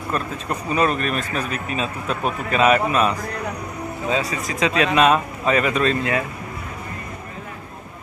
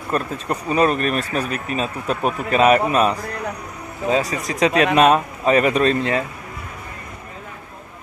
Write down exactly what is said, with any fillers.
Skoro teďko v únoru, kdy my jsme zvyklí na tu teplotu, která je u nás. To je asi třicet jedna a je ve druhém dně.